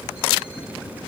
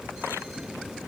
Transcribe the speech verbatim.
(no speech)